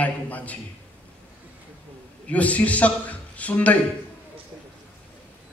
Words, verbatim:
आएको मान्छे यो शीर्षक सुन्दै